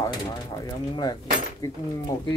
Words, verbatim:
hỏi hỏi hỏi ông là cái, một cái